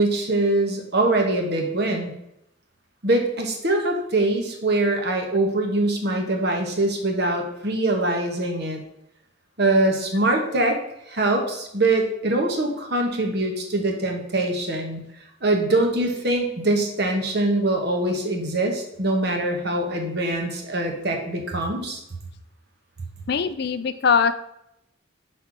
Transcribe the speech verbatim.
which is already a big win. But I still have days where I overuse my devices without realizing it. Uh, smart tech helps, but it also contributes to the temptation. Uh, don't you think this tension will always exist no matter how advanced uh, tech becomes? Maybe because